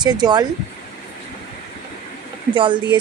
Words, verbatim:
জল জল দিয়ে